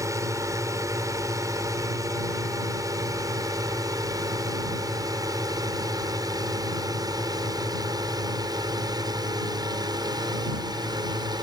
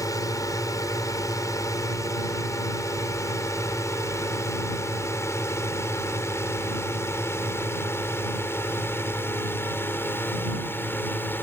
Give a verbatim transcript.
(no speech)